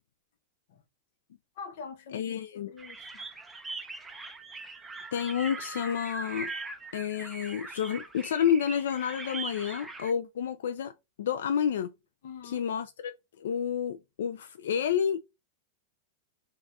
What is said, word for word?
Qual que é um filme bom É, sobre isso? tem um que chama, eh, jor se eu não me engano é Jornada do Amanhã ou alguma coisa do Amanhã, que Hum. mostra o o f ele